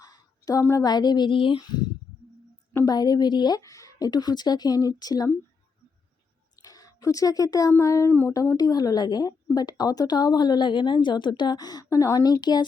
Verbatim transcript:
তো আমরা বাইরে বেরিয়ে বাইরে বেরিয়ে একটু ফুচকা খেয়ে নিচ্ছিলাম। ফুচকা খেতে আমার মোটামুটি ভালো লাগে, বাট অতটাও ভালো লাগে না যতটা মানে অনেকে আছে